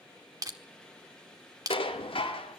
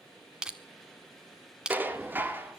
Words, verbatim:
(no speech)